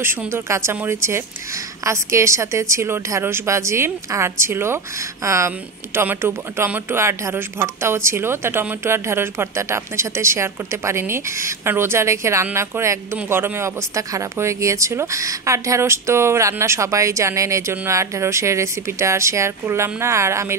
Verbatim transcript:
সুন্দর কাঁচামরিচে আজকে এর সাথে ছিল ঢ্যাঁড়স ভাজি আর ছিল টমেটো টমেটো আর ঢ্যাঁড়স ভর্তাও ছিল। তা টমেটো আর ঢ্যাঁড়স ভর্তাটা আপনার সাথে শেয়ার করতে পারিনি, কারণ রোজা রেখে রান্না করে একদম গরমে অবস্থা খারাপ হয়ে গিয়েছিল। আর ঢ্যাঁড়স তো রান্না সবাই জানেন, এই জন্য আর ঢ্যাঁড়সের রেসিপিটা শেয়ার করলাম না। আর আমি